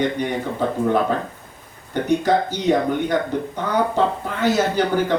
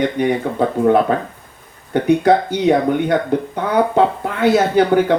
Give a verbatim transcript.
Ayatnya yang ke empat puluh delapan, ketika ia melihat betapa payahnya mereka